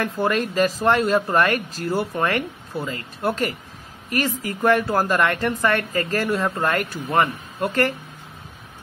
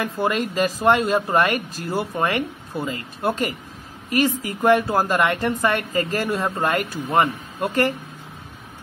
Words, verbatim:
four eight, that's why we have to write zero point four eight. Okay, is equal to, on the right hand side again we have to write one. Okay,